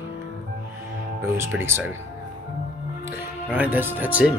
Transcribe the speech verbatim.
But it was pretty exciting. Alright, that's that's it.